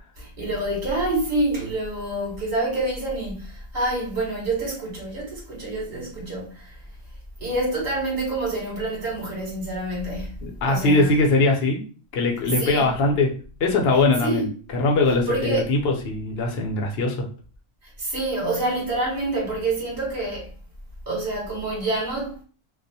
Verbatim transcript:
Y luego de que, ay, sí, y luego que sabe qué dicen y, ay, bueno, yo te escucho, yo te escucho, yo te escucho. Y es totalmente como sería un planeta de mujeres, sinceramente. O Así decir sea, que sería así, que le, le pega sí, bastante. Eso está bueno sí, también, que rompe con los porque estereotipos y lo hacen gracioso. sí, o sea, literalmente, porque siento que, o sea, como ya no